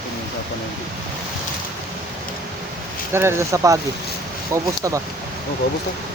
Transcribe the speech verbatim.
Dari sa pagi. Paubos na ba? Oo, paubos na.